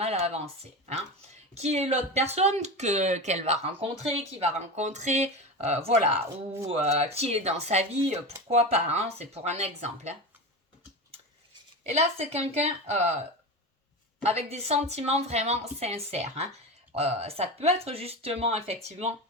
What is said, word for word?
à avancer. Hein. Qui est l'autre personne que qu'elle va rencontrer, qui va rencontrer, euh, voilà, ou euh, qui est dans sa vie, pourquoi pas, hein, c'est pour un exemple. Hein. Et là, c'est quelqu'un euh, avec des sentiments vraiment sincères. Hein. Euh, ça peut être justement, effectivement,